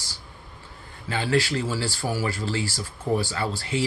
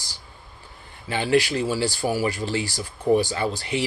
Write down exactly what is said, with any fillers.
Now, initially when this phone was released, of course, I was hating